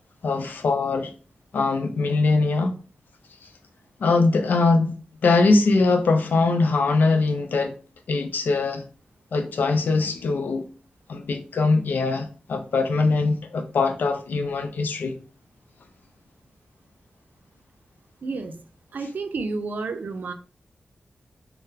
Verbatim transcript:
uh, for um, millennia. Uh, th- uh, there is a profound honor in that it's uh, a choices to become a, a permanent a part of human history. Yes, I think you are romantic